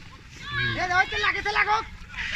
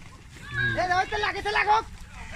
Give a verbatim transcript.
এ দাও, তেল লাগে, তেল লাগো।